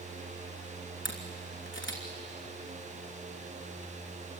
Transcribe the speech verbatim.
(no speech)